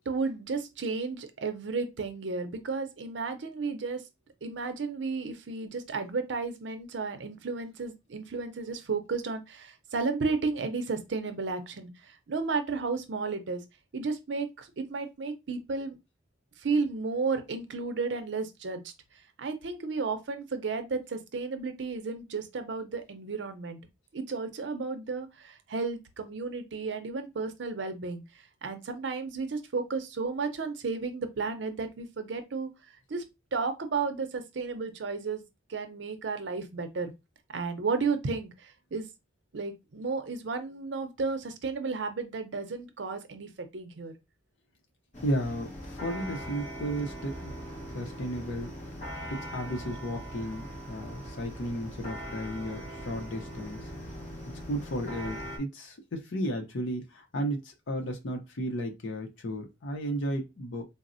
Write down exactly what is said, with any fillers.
to would just change everything here. Because imagine we just imagine we if we just advertisements or influences influences just focused on celebrating any sustainable action, no matter how small it is. It just makes it might make people feel more included and less judged. I think we often forget that sustainability isn't just about the environment. It's also about the health, community, and even personal well being. And sometimes we just focus so much on saving the planet that we forget to just talk about the sustainable choices can make our life better. And what do you think is like more is one of the sustainable habit that doesn't cause any fatigue here? Yeah, for me the simplest sustainable its habits is walking, uh, cycling instead of driving a short distance. It's good for health. It's free actually, and it's uh, does not feel like a chore. I enjoy it bo-